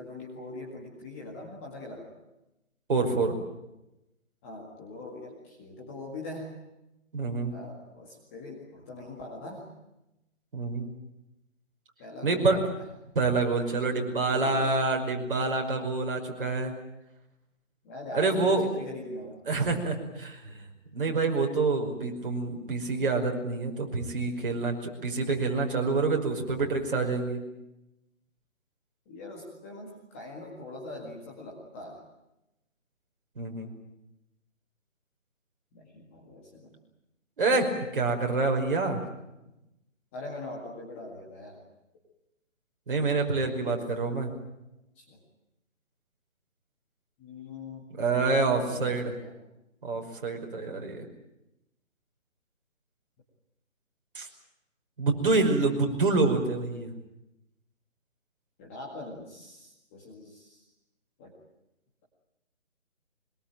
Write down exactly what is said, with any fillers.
twenty four या twenty three है ना कौन सा खेला फोर फोर हाँ तो वो यार खेलते तो वो भी थे बस फिर भी तो नहीं पा रहा था नहीं पर पहला गोल चलो डिब्बाला डिब्बाला का गोल आ चुका है अरे वो नहीं भाई वो तो तुम पीसी की आदत नहीं है तो पीसी खेलना पीसी पे खेलना चालू करोगे तो उस पे भी ट्रिक्स आ जाएंगे यार उस पे मतलब काइंड ऑफ थोड़ा सा अजीब सा तो लगता है हम्म ए क्या कर रहा है भैया अरे मैंने ऑटो पे बढ़ा दिया था यार नहीं मेरे प्लेयर की बात कर रहा हूँ मैं अरे ऑफसाइड ऑफसाइड था यार ये बुद्धू बुद्धू लोग होते हैं भैया